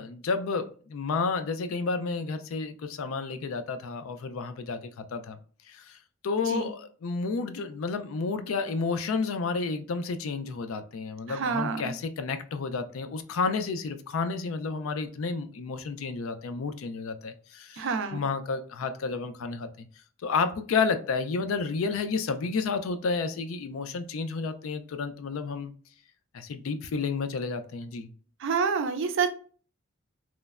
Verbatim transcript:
जब माँ जैसे कई बार मैं घर से कुछ सामान लेके जाता था और फिर वहाँ पे जाके खाता था। तो जी। मूड जो मतलब मूड क्या इमोशंस हमारे एकदम से चेंज हो जाते हैं। मतलब हम हाँ, कैसे कनेक्ट हो जाते हैं उस खाने से सिर्फ़ खाने से मतलब हमारे इतने इमोशन चेंज हो जाते हैं, मूड चेंज हो जाता है। हाँ। माँ का हाथ का जब हम खाना खाते हैं। तो आपको क्या लगता है ये मतलब रियल है, ये सभी के साथ होता है ऐसे कि इमोशन चेंज हो जाते हैं तुरंत मतलब हम ऐसी डीप फीलिंग में चले जाते हैं? जी। हाँ, ये सच